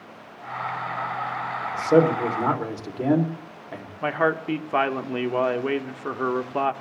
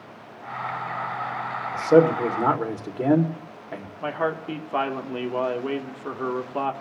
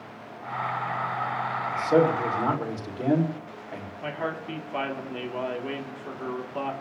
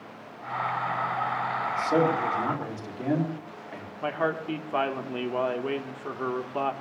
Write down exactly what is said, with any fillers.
The subject was not raised again. My heart beat violently while I waited for her reply.